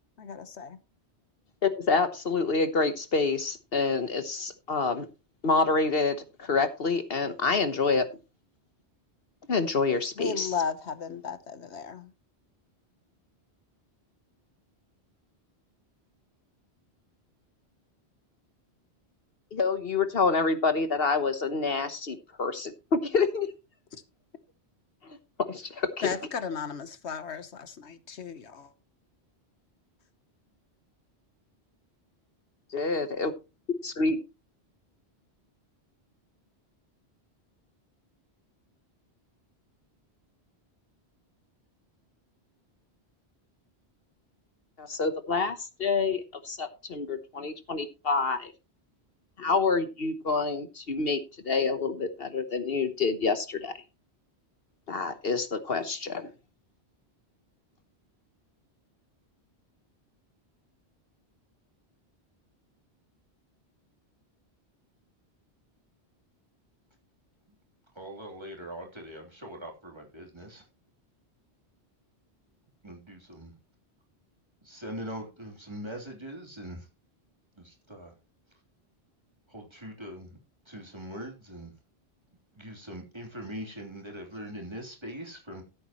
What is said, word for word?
I gotta say. It is absolutely a great space, and it's um, moderated correctly, and I enjoy it. I enjoy your space. We love having Beth over there. You know, you were telling everybody that I was a nasty person. I'm kidding. I was joking. Beth got anonymous flowers last night too, y'all. Did it was sweet. So the last day of September twenty twenty-five, how are you going to make today a little bit better than you did yesterday? That is the question. A little later on today, I'm showing up for my business. I'm gonna do some sending out some messages and just uh, hold true to to some words and give some information that I've learned in this space from